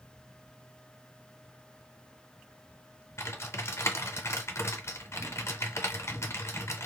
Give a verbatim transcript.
(no speech)